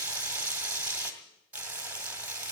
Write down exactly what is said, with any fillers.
(no speech)